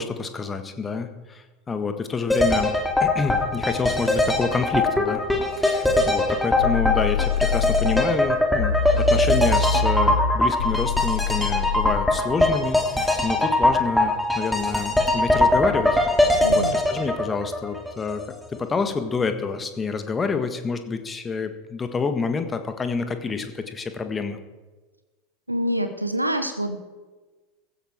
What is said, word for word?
что-то сказать, да. А вот, и в то же время не хотелось, может быть, такого конфликта, да. Вот, и поэтому, да, я тебя прекрасно понимаю. М, Отношения с э, близкими родственниками бывают сложными, но тут важно, наверное, уметь разговаривать. Вот, расскажи мне, пожалуйста, вот э, как- ты пыталась вот до этого с ней разговаривать, может быть, э, до того момента, пока не накопились вот эти все проблемы? Нет, ты знаешь, вот